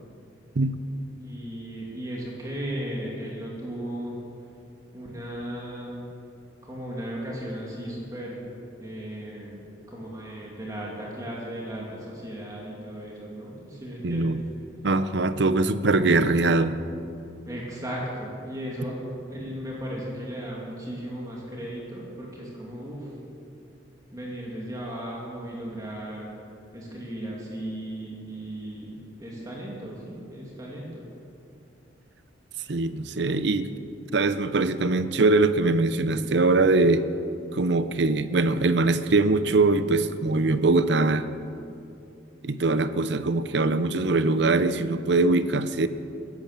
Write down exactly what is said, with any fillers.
Y, y eso que él no tuvo una, como una educación así súper, eh, como de, de la alta clase, de la alta sociedad y todo eso, ¿no? ¿Sí me No. entiendes? Ajá, todo fue súper guerreado. Exacto. Y eso él me parece que le da muchísimo más crédito porque es como, uff, venir desde abajo y lograr escribir así y es talento, ¿sí? Es talento. Sí, no sé. Y, ¿sabes? Me pareció también chévere lo que me mencionaste ahora de como que, bueno, el man escribe mucho y pues como vivió en Bogotá y toda la cosa, como que habla mucho sobre lugares y uno puede ubicarse